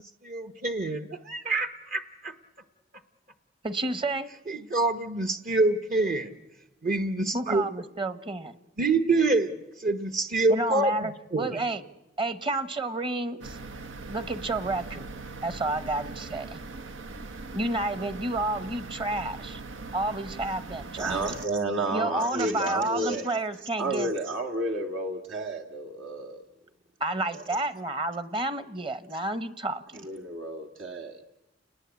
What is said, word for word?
Steel can. What'd you say? He called him the steel can. Meaning the steel. Who called the steel can? He did. Said the steel can. It don't matter. Look, hey, hey, count your rings. Look at your record. That's all I got to say. You not even, you all, you trash. Always have been trash. No, no, no, You're owned really, by I'm all really, the players can't I'm get really, it. I'm really roll tide, though. Uh, I like that. Now, Alabama, yeah, now you talking. I'm really roll tide.